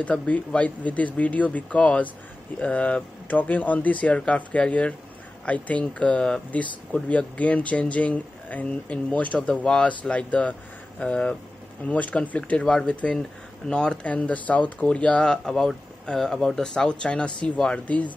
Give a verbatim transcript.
with a with this video because uh, talking on this aircraft carrier, I think uh, this could be a game changing in in most of the wars, like the uh, most conflicted war between North and the South Korea about uh, about the South China Sea war. These